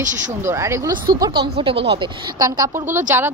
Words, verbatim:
বেশি সুন্দর আর এগুলো সুপার কমফোর্টেবল হবে কারণ কাপড়গুলো যারা